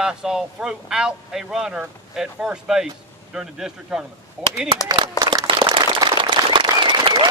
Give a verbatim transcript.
I saw throw out a runner at first base during the district tournament or any department.